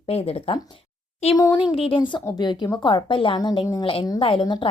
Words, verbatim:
ചെയ്തെടുക്കാം. ഈ മൂന്ന് ഇൻഗ്രീഡിയൻസും ഉപയോഗിക്കുമ്പോൾ കുഴപ്പമില്ല എന്നുണ്ടെങ്കിൽ നിങ്ങൾ എന്തായാലും ഒന്ന് ട്രൈ